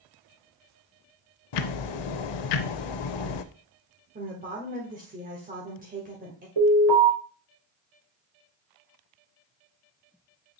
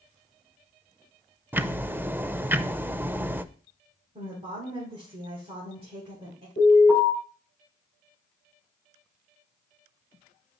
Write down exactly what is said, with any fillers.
From the bottom of the seat, I saw them take up an